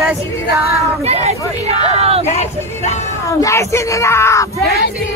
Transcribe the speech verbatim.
Jai Shri Ram, Jai Shri Ram, Jai Shri Ram, Jai Shri Ram, Jai Shri